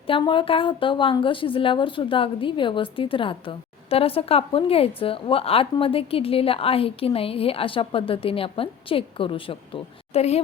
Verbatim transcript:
त्यामुळे काय होतं, वांगं शिजल्यावर सुद्धा अगदी व्यवस्थित राहतं. तर असं कापून घ्यायचं व आतमध्ये किडलेलं आहे की नाही हे अशा पद्धतीने आपण चेक करू शकतो. तर हे